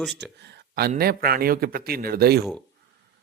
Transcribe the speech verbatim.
दुष्ट अन्य प्राणियों के प्रति निर्दयी हो